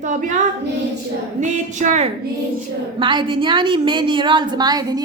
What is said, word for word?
طبيعة nature nature معادن يعني minerals معادن